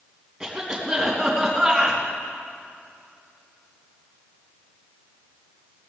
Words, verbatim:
(no speech)